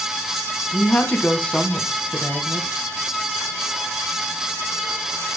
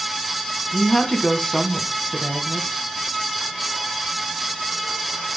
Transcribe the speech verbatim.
"You have to go somewhere," said Agnes.